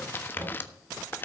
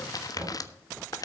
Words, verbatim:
(no speech)